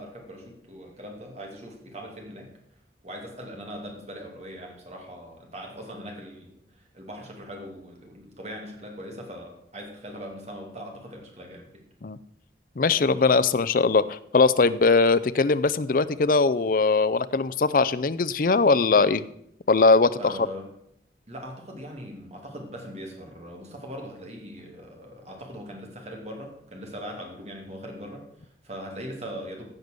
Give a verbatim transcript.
اركب باراشوت والكلام ده، عايز اشوف بيتعمل فين هناك، وعايز اسال لان انا ده بالنسبه لي اولويه يعني بصراحه. انت عارف اصلا هناك البحر شكله حلو والطبيعه شكلها كويسه، فعايز اتخيلها بقى من السما وبتاع، اعتقد هيبقى شكلها جامد جدا. مم. ماشي، ربنا يستر ان شاء الله. خلاص طيب، آه، تكلم باسم دلوقتي كده و... وانا اكلم مصطفى عشان ننجز فيها ولا ايه؟ ولا الوقت اتاخر؟ أه لا اعتقد يعني، اعتقد باسم بيسهر، مصطفى برضه هتلاقيه، آه، اعتقد هو كان لسه خارج بره، كان لسه باعت على الجروب يعني إن هو خارج بره، فهتلاقيه لسه يا دوب